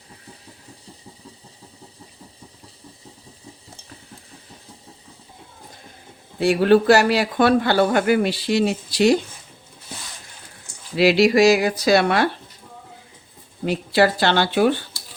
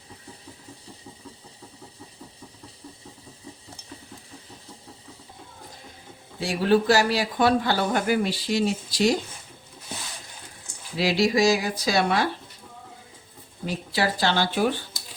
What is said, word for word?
এগুলোকে আমি এখন ভালোভাবে মিশিয়ে নিচ্ছি। রেডি হয়ে গেছে আমার মিক্সচার চানাচুর।